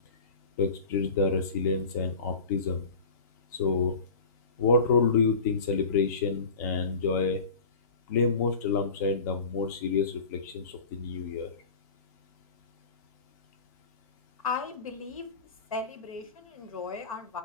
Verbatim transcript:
to express the resilience and optimism. So, what role do you think celebration and joy play most alongside the more serious reflections of the new year? I believe celebration and joy are